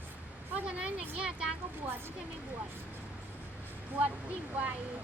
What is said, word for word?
เพราะฉะนั้นอย่างเงี้ยอาจารย์ก็บวชไม่ใช่ไม่บวชบวชยิ่งกว่า